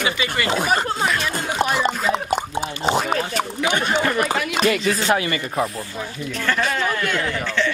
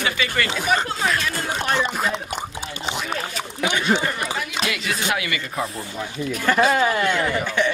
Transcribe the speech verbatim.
The fake rain. If I put my hand in the fire, I'm dead. Yeah, I know. No, so, like, I need to... Jake, this is how you make a cardboard board. Here you go.